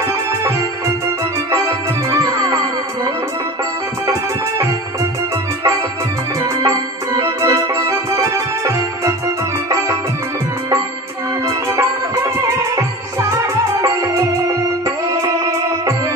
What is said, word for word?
(no speech)